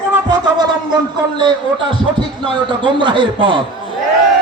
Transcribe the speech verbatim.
কোন পথ অবলম্বন করলে ওটা সঠিক নয়, ওটা গোমরাহের পথ।